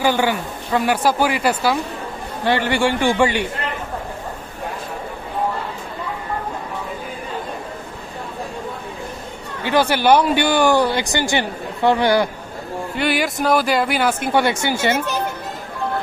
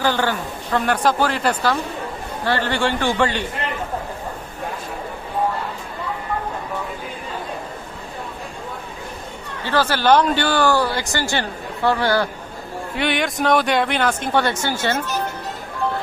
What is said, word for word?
Run from Narsapur it has come. Now it will be going to Hubballi. It was a long due extension. For a few years now they have been asking for the extension.